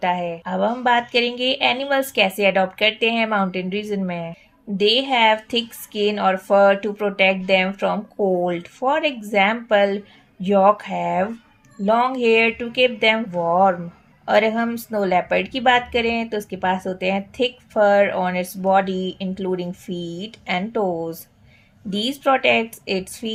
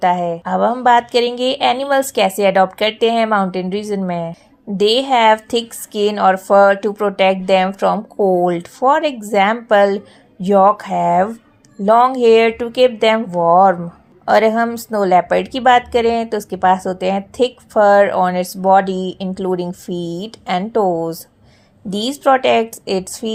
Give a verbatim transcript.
है। अब हम बात करेंगे एनिमल्स कैसे अडॉप्ट करते हैं माउंटेन रीजन में। They have thick skin or fur to protect them from cold. For example, yak have long hair to keep them warm. और हम स्नो लेपर्ड की बात करें तो उसके पास होते हैं thick fur on its body, including feet and toes. These protects its feet